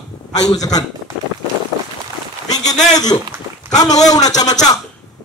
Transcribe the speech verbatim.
haiwezekani. Vinginevyo, kama wewe una chama chako